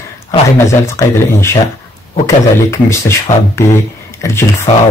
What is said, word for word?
راهي مازالت قيد الإنشاء، وكذلك مستشفى بالجلفة